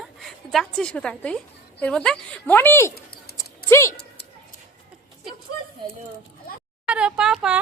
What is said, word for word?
যাচ্ছিস কোথায় তুই এর মধ্যে মনি ছি হ্যালো আরে পাপা